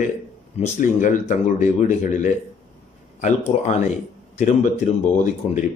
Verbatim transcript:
முஸ்லிம்கள் தங்களுடைய வீடுகளிலே அல் குர்ஆனை திரும்ப திரும்ப ஓதிக்கொண்டிருப்பார்கள்.